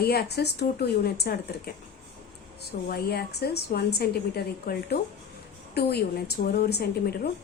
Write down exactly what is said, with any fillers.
y axis two two units எடுத்திருக்கேன். So y axis one centimeter equal to two units. ஒரு ஒரு சென்டிமீட்டரும்